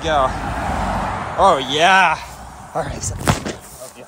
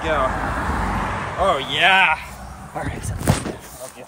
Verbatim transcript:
Go. Oh yeah. All right. So, oh, yeah.